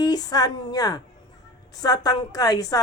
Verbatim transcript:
isan niya sa tangkay sa